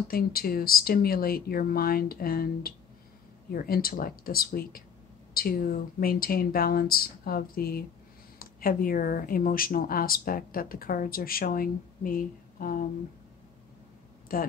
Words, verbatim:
something to stimulate your mind and your intellect this week to maintain balance of the heavier emotional aspect that the cards are showing me um, that